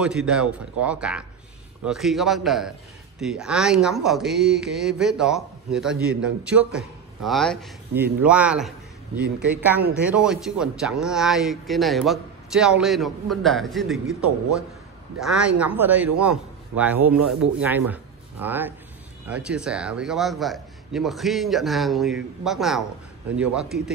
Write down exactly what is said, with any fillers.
thì đều phải có cả. Và khi các bác để thì ai ngắm vào cái cái vết đó, người ta nhìn đằng trước này, đấy, nhìn loa này, nhìn cái căng thế thôi, chứ còn chẳng ai cái này bác treo lên hoặc để trên đỉnh cái tổ ấy, ai ngắm vào đây đúng không? Vài hôm nó lại bụi ngay mà. Đấy. Đấy, chia sẻ với các bác vậy. Nhưng mà khi nhận hàng thì bác nào, nhiều bác kỹ tính